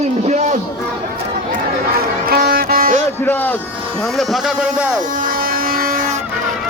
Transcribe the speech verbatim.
সিরাজ এ সিরাজ সামনে ফাঁকা করে দাও।